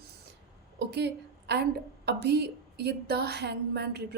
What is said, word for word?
Okay, and Abhi, ये the hangman